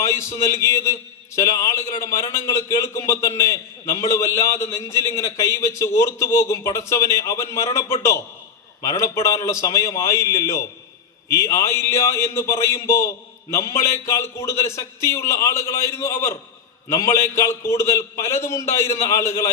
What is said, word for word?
ആയുസ് നൽകിയത്. ചില ആളുകളുടെ മരണങ്ങൾ കേൾക്കുമ്പോൾ തന്നെ നമ്മൾ വല്ലാതെ നെഞ്ചിലിങ്ങനെ കൈവച്ച് ഓർത്തുപോകും. പടച്ചവനെ, അവൻ മരണപ്പെട്ടോ? മരണപ്പെടാനുള്ള സമയമായില്ലല്ലോ. ഈ ആയില്ല എന്ന് പറയുമ്പോൾ നമ്മളെക്കാൾ കൂടുതൽ ശക്തിയുള്ള ആളുകളായിരുന്നു അവർ, നമ്മളെക്കാൾ കൂടുതൽ പലതുമുണ്ടായിരുന്ന ആളുകളായിരുന്നു.